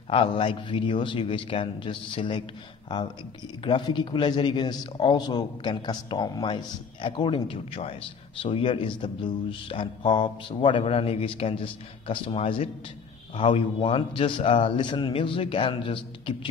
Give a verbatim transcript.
uh, like video, so you guys can just select uh, graphic equalizer. You guys also can customize according to your choice. So here is the blues and pops, whatever, and you guys can just customize it how you want. Just uh, listen music and just keep